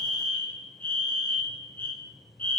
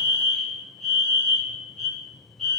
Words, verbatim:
(no speech)